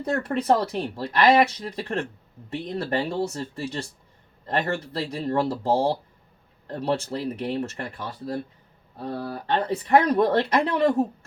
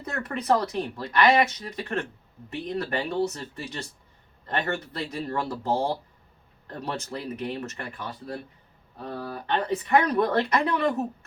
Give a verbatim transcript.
they're a pretty solid team. Like, I actually think they could have beaten the Bengals if they just... I heard that they didn't run the ball much late in the game, which kind of costed them. Uh, I, it's Kyren Will. Like, I don't know who